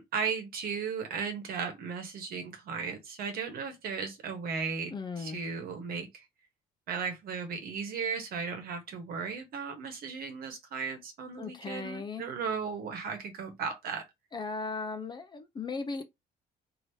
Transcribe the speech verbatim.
I do end up messaging clients, so I don't know if there's a way Mm. to make my life a little bit easier so I don't have to worry about messaging those clients on the weekend. I Okay. don't know how I could go about that. Um, maybe.